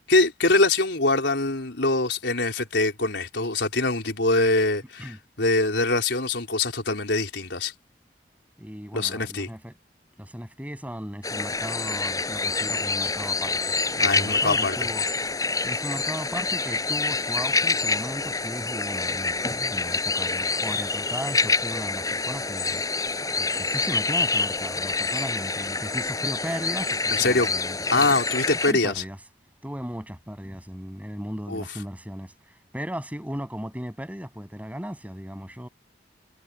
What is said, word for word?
¿Qué, qué relación guardan los N F T con esto? O sea, ¿tiene algún tipo de, de, de relación o son cosas totalmente distintas? Y Los bueno, lo- los N F T. N F, los N F T son, es un mercado, yo lo considero como un mercado aparte. Ah, Es es un un mercado mercado que aparte. tuvo, es un mercado aparte que tuvo su auge y su momento, sí, hubo una, una, una época de euforia total. Yo fui una de las personas que, que, que sí se metió en ese mercado, una persona que, que, que sí sufrió pérdidas, que ¿En sufrió, serio? eh, tuve, Ah, ¿tuviste sufrí pérdidas? pérdidas, tuve muchas pérdidas en, en el mundo de las Uf. inversiones. Pero así uno como tiene pérdidas puede tener ganancias, digamos. Yo